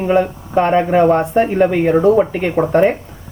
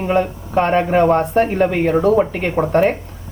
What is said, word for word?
ತಿಂಗಳ ಕಾರಾಗೃಹವಾಸ ಇಲ್ಲವೇ ಎರಡೂ ಒಟ್ಟಿಗೆ ಕೊಡ್ತಾರೆ.